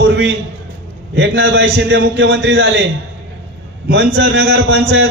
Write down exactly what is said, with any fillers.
पूर्वी एकनाथभाई शिंदे मुख्यमंत्री झाले, मंचर नगर पंचायत